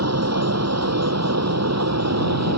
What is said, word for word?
(no speech)